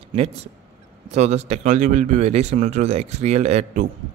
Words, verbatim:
nets. So this technology will be very similar to the X Real Air two.